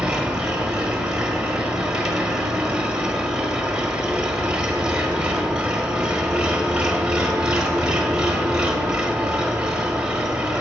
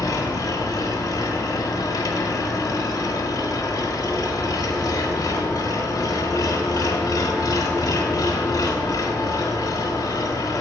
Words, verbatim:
(no speech)